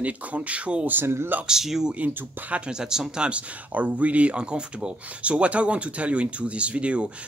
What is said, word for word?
It controls and locks you into patterns that sometimes are really uncomfortable. So what I want to tell you into this video,